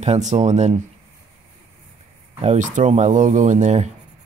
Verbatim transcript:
pencil, and then I always throw my logo in there.